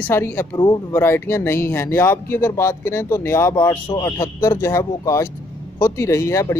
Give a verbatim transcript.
सारी अप्रूव्ड वैरायटियाँ नहीं हैं। नियाब की अगर बात करें तो नियाब आठ सौ अठहत्तर जो है वो काश्त होती रही है। बड़ी